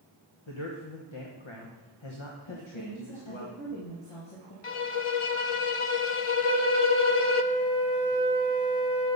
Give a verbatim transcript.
The dirt from the damp ground has not penetrated to this well.